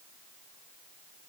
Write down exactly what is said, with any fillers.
(no speech)